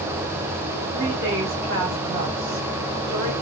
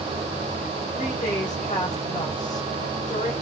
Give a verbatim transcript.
Three days passed thus. During